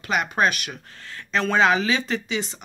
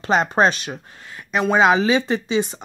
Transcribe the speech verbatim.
apply pressure. And when I lifted this